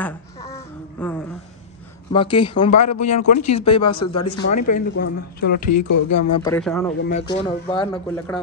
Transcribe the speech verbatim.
बाकी हम बाहर पुजान कोई चीज़ पई बस थोड़ी समान ही पे दुकान चलो ठीक हो गया मैं परेशान हो गया मैं कौन बाहर ना कोई लकड़ा